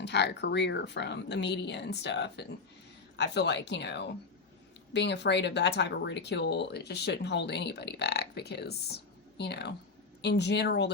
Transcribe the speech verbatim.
entire career from the media and stuff. And I feel like, you know, being afraid of that type of ridicule, it just shouldn't hold anybody back, because, you know, in general,